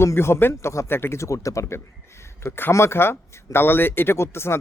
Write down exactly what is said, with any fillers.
স্বাবলম্বী হবেন তখন আপনি একটা কিছু করতে পারবেন। তো খামাখা দালালে এটা করতেছে না